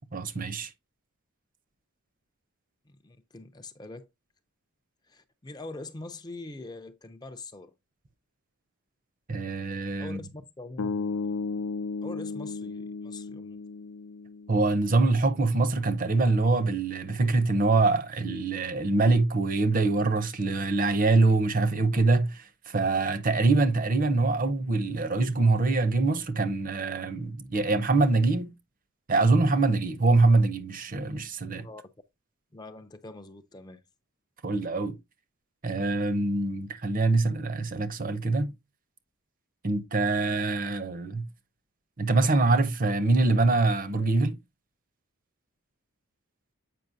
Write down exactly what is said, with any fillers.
خلاص ماشي. ممكن أسألك، مين أول رئيس مصري آه، كان بعد الثورة؟ أول آم، رئيس مصري عموما، أول رئيس مصري مصري عموما. هو نظام الحكم في مصر كان تقريبا اللي هو بال- بفكرة ان هو ال- الملك ويبدأ يورث ل- لعياله ومش عارف ايه وكده. فتقريبا تقريبا ان هو اول رئيس جمهورية جه مصر كان آم، يا يا محمد نجيب. اظن محمد نجيب، هو محمد نجيب مش مش السادات. اه صح. لا لا، أنت كده مظبوط تمام. فقلت قوي. خلينا نسأل اسألك سؤال كده. انت انت مثلا عارف مين اللي بنى برج ايفل؟